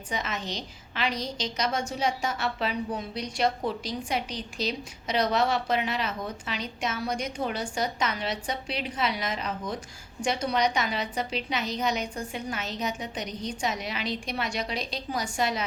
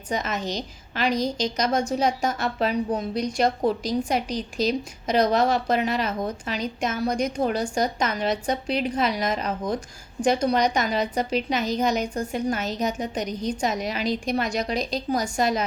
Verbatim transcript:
आहे आणि एका बाजूला आता आपण बोंबीलच्या कोटिंगसाठी इथे रवा वापरणार आहोत आणि त्यामध्ये थोडंसं तांदळाचं पीठ घालणार आहोत। जर तुम्हाला तांदळाचं पीठ नाही घालायचं असेल नाही घातलं तरीही चालेल। आणि इथे माझ्याकडे एक मसाला